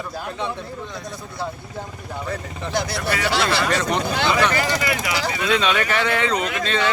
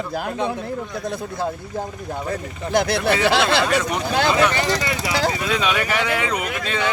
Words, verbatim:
ਜਾਣ ਦੋ ਨਹੀਂ ਰੁੱਕ ਤੇ ਸੋਡੀ ਸਾਜੀ ਜਾਵੜ ਤੇ ਜਾਵੇ ਲੈ ਫੇਰ ਲੈ ਫਿਰ ਹੁਣ ਤੁਸੀਂ ਨਾਲੇ ਕਹਿ ਰਹੇ ਰੋਕ ਨਹੀਂ ਰਹੇ